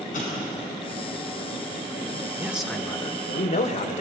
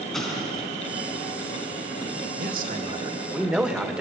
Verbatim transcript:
Yes, my mother. We know how to